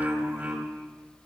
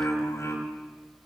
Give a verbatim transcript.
(no speech)